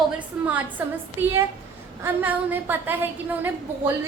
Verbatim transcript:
Over smart समझती है। अब मैं उन्हें पता है कि मैं उन्हें बोल